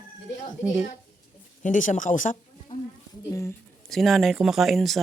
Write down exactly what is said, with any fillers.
Hindi. Hindi siya makausap? Hmm. Si nanay kumakain sa